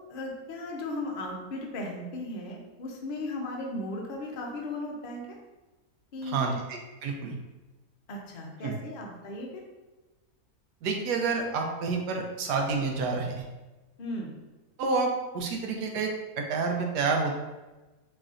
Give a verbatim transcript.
अ, क्या जो हम आउटफिट पहनते हैं, उसमें हमारे मूड का भी काफ़ी रोल होता है क्या? हाँ कि जी, देखिए बिल्कुल। अच्छा, हुँ। कैसे आप बताइए फिर? देखिए अगर आप कहीं पर शादी में जा रहे हैं, हुँ, तो आप उसी तरीके का एक अटायर में तैयार होते हैं,